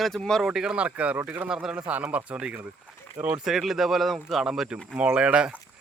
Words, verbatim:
ചുമ്മാ റോട്ടിൽ കിടന്ന് നടക്കുക റോട്ടിൽ കിടന്ന് നടന്നിട്ടാണ് സാധനം പറിച്ചുകൊണ്ടിരിക്കുന്നത്. റോഡ് സൈഡിൽ ഇതേപോലെ നമുക്ക് കാണാൻ പറ്റും മുളയുടെ